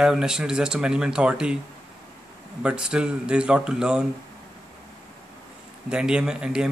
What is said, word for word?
have National Disaster Management Authority, but still there is a lot to learn. The N D M A